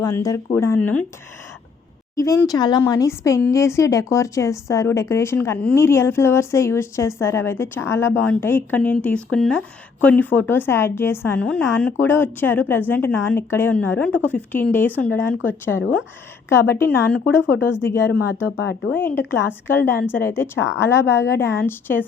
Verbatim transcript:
అందరు కూడాను ఈవెన్ చాలా మనీ స్పెండ్ చేసి డెకోర్ చేస్తారు. డెకరేషన్కి అన్ని రియల్ ఫ్లవర్సే యూజ్ చేస్తారు. అవైతే చాలా బాగుంటాయి. ఇక్కడ నేను తీసుకున్న కొన్ని ఫొటోస్ యాడ్ చేశాను. నాన్న కూడా వచ్చారు. ప్రజెంట్ నాన్న ఇక్కడే ఉన్నారు, అంటే ఒక ఫిఫ్టీన్ డేస్ ఉండడానికి వచ్చారు కాబట్టి నాన్న కూడా ఫొటోస్ దిగారు మాతో పాటు. అండ్ క్లాసికల్ డాన్సర్ అయితే చాలా బాగా డ్యాన్స్ చేసి